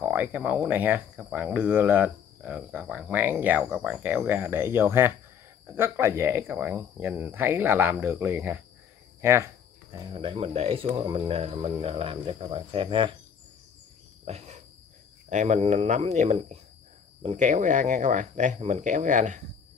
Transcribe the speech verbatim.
khỏi cái mấu này ha, các bạn đưa lên, các bạn máng vào, các bạn kéo ra để vô ha. Rất là dễ, các bạn nhìn thấy là làm được liền ha ha. Để mình để xuống rồi mình mình làm cho các bạn xem ha. Đây, đây mình nắm gì mình mình kéo ra nha các bạn, đây mình kéo ra nè,